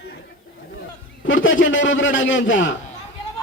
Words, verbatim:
पुढचा चेंडू रुद्र डांगे यांचा